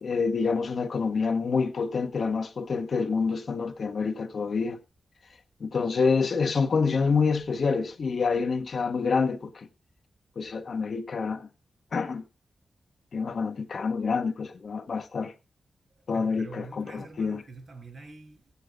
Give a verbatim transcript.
eh, digamos, una economía muy potente, la más potente del mundo está en Norteamérica todavía. Entonces, eh, son condiciones muy especiales y hay una hinchada muy grande porque, pues, América tiene una fanaticada muy grande, pues va, va a estar toda América Pero, pero eso, comprometida. eso también hay,